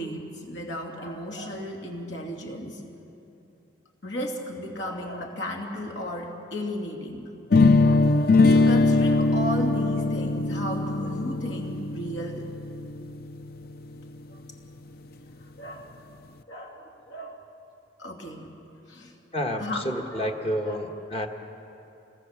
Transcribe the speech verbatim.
states without emotional intelligence risk becoming mechanical or alienating. So, considering all these things, how do you think real Okay. Yeah, How? absolutely. Like, uh, and